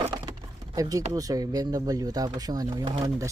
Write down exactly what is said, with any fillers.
F J Cruiser, B M W, tapos yung ano, yung Honda